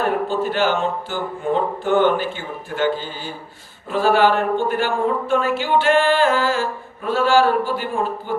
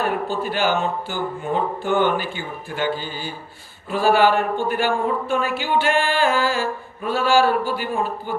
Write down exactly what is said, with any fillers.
প্রতিটা মুহূর্ত মুহূর্ত নেকি উঠতে থাকে, রোজাদারের প্রতিটা মুহূর্ত নেকি উঠে, রোজাদারের প্রতি মুহূর্ত